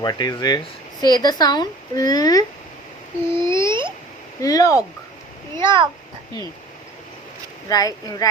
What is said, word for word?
What is this? Say the sound. L. L. Log. Log. Hmm. Right. Right.